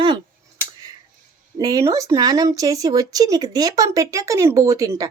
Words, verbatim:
నేను స్నానం చేసి వచ్చి నీకు దీపం పెట్టాక నేను బొవ్వు తింటా.